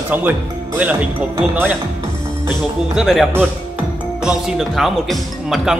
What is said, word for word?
sáu mươi, có nghĩa là hình hộp vuông đó nha. Hình hộp vuông rất là đẹp luôn. Các bác xin được tháo một cái mặt căng